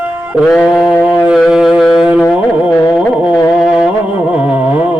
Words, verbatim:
Oh